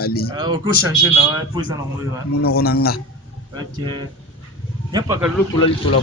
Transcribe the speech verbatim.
Ali. On peut changer là pour ça l'envoyer. Mon nom on a. Ok. Il n'y a pas que l'autre pour la